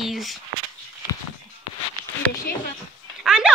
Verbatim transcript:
Please. I know.